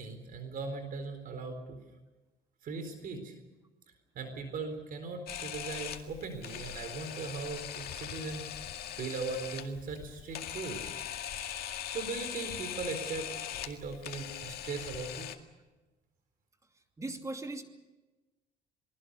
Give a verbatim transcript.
and government doesn't allow to free speech and people cannot criticize openly and I wonder how citizens feel about living such strict rules. So do you think people accept it or feel stress about it? This question is